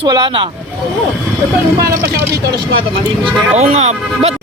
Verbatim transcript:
Wala na. Oh, eh, paano lumalabas ako dito, alas kwatro, malinis na yan. Oo nga, ba't